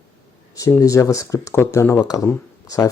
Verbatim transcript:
Şimdi JavaScript kodlarına bakalım. Sayfa